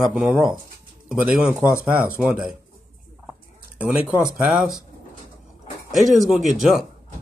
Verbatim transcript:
happen on Raw. But they're going to cross paths one day. And when they cross paths, A J is going to get jumped.